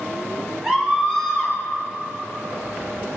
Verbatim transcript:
(no speech)